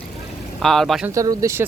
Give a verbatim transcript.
আর বাসান চারের উদ্দেশ্যে